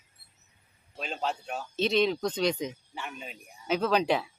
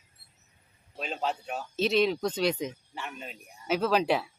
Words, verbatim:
கோயிலும் பார்த்துட்டோம். இரு இரு புதுசு பேசு. நான் இல்லையா இப்போ பண்ணிட்டேன்.